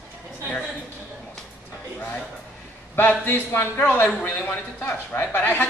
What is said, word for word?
They're cute, right? But this one girl I really wanted to touch, right? But I had